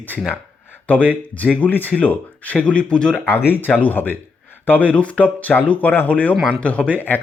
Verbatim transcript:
দিচ্ছি না, তবে যেগুলি ছিল সেগুলি পুজোর আগেই চালু হবে। তবে রুফটপ চালু করা হলেও মানতে হবে এক